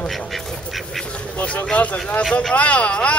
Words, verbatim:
不是不是不是不是，我说老子啊，啊啊！